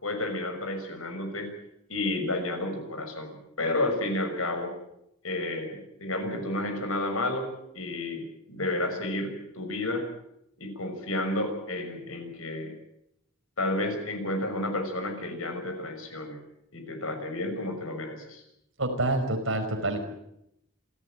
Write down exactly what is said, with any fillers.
puede terminar traicionándote y dañando tu corazón. Pero al fin y al cabo, eh, digamos que tú no has hecho nada malo y deberás seguir tu vida y confiando en, en que tal vez encuentres a una persona que ya no te traicione y te trate bien como te lo mereces. Total, total, total.